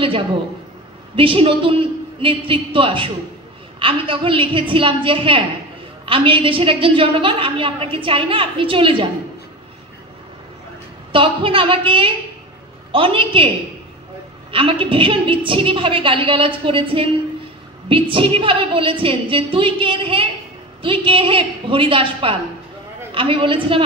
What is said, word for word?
যাব, দেশে নতুন নেতৃত্ব আসুক। আমি তখন লিখেছিলাম যে হ্যাঁ, আমি এই দেশের একজন জনগণ, আমি আপনাকে চাই না, আপনি চলে যান। তখন আমাকে অনেকে আমাকে ভীষণ বিচ্ছিরিভাবে গালিগালাজ করেছেন, বিচ্ছিরিভাবে বলেছেন যে তুই কে হে, তুই কে হে হরিদাস পাল। আমি বলেছিলাম